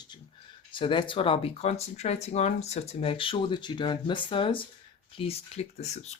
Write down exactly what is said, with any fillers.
So that's what I'll be concentrating on. So to make sure that you don't miss those, please click the subscribe